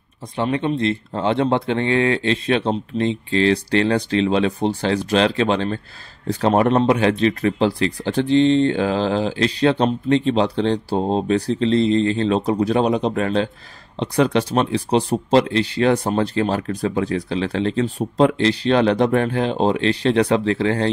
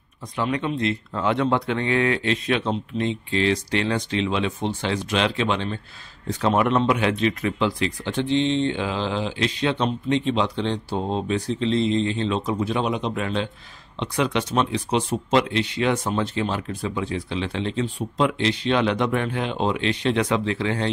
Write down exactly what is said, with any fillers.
अस्सलाम वालेकुम जी। आज हम बात करेंगे एशिया कंपनी के स्टेनलेस स्टील वाले फुल साइज़ ड्रायर के बारे में। इसका मॉडल नंबर है जी ट्रिपल सिक्स। अच्छा जी, एशिया कंपनी की बात करें तो बेसिकली ये यही लोकल गुजरावाला का ब्रांड है। अक्सर कस्टमर इसको सुपर एशिया समझ के मार्केट से परचेज़ कर लेते हैं, लेकिन सुपर एशिया अलग ब्रांड है और एशिया जैसा आप देख रहे हैं